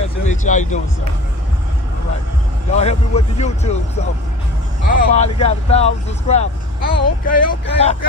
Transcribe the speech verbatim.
Nice to meet you. How you doing, sir? All right. Y'all help me with the YouTube, so oh. I finally got a thousand subscribers. Oh, okay, okay, okay.